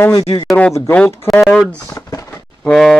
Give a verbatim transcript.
only do you get all the gold cards, but